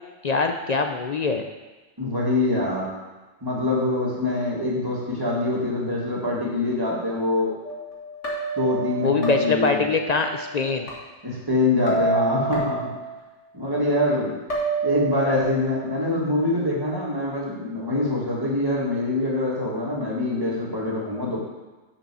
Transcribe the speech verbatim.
यार क्या मूवी है। वही यार। मतलब उसमें एक दोस्त की शादी होती है तो बैचलर पार्टी के लिए जाते हैं वो, दो तीन वो भी दिन के बैचलर लिए। पार्टी के लिए कहाँ, स्पेन। स्पेन जाते हैं हाँ। मगर यार एक बार ऐसी मैं मैंने उस मूवी को देखा ना, मैं बस वही सोच रहा था कि यार मेरी भी अगर ऐसा होगा ना, मैं भी बैचलर पार्टी रखूंगा तो